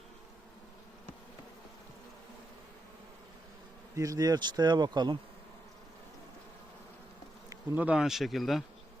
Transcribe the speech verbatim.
Bir diğer çıtaya bakalım. Bunda da aynı şekilde